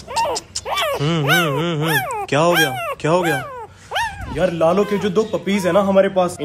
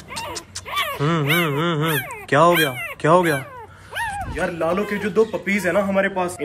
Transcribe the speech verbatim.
हम्म हम्म हम्म क्या हो गया क्या हो गया यार? लालो के जो दो पपीज है ना हमारे पास,